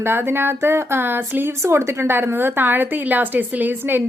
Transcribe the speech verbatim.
അതിനകത്ത് സ്ലീവ്സ് കൊടുത്തിട്ടുണ്ടായിരുന്നത് താഴത്തെ ഇലാസ്റ്റിക് സ്ലീവ്സിന്റെ